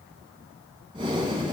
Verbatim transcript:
(no speech)